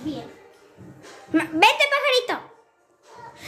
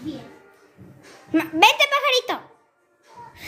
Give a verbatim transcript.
Bien. Vente, pajarito.